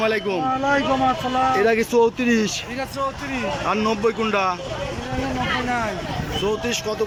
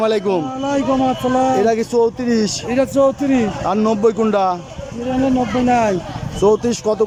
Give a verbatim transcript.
ওয়ালাইকুম ওয়ালাইকুম আসসালাম। এটা কি চৌত্রিশ? এটা চৌত্রিশ। আর নব্বই কোনটা? নব্বই নাই। চৌত্রিশ কত